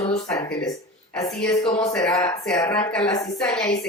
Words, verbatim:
los ángeles. Así es como será, se arranca la cizaña y se